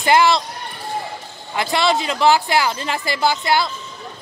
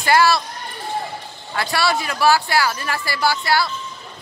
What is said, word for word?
Out. I told you to box out. Didn't I say box out?